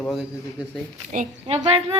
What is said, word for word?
बघायचं ते कसं आहे